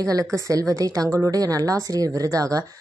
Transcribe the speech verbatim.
பள்ளிகளுக்கு செல்வதை தங்களுடைய நல்லாசிரியர் விருதாக